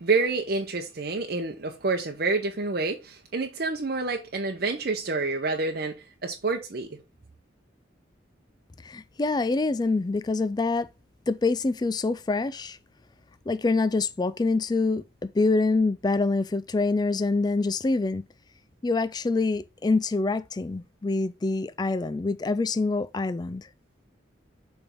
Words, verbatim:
very interesting in, of course, a very different way, and it sounds more like an adventure story rather than a sports league. Yeah, it is, and because of that, the pacing feels so fresh. Like you're not just walking into a building, battling with your trainers, and then just leaving. You're actually interacting with the island, with every single island.